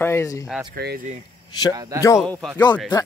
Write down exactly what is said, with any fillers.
Crazy. That's crazy. Sh uh, that's yo, so fucking yo, crazy. That